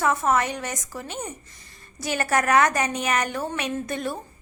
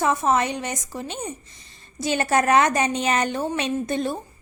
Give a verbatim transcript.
of oil వేసుకొని జీలకర్ర, ధనియాలు, మెంతులు